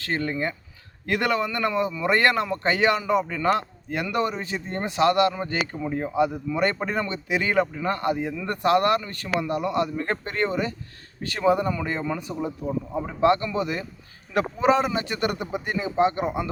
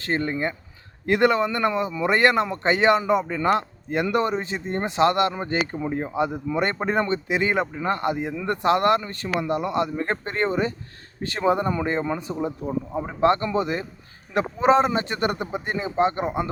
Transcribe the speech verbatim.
இல்லைங்க. இதில் வந்து நம்ம முறையாக நம்ம கையாண்டோம் அப்படின்னா எந்த ஒரு விஷயத்தையுமே சாதாரணமாக ஜெயிக்க முடியும். அது முறைப்படி நமக்கு தெரியல அப்படின்னா அது எந்த சாதாரண விஷயமா இருந்தாலும் அது மிகப்பெரிய ஒரு விஷயமாக தான் நம்முடைய மனசுக்குள்ளே தோன்றும். அப்படி பார்க்கும்போது இந்த பூராட நட்சத்திரத்தை பற்றி நீங்கள் பார்க்குறோம். அந்த